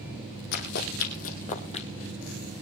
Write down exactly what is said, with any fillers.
(no speech)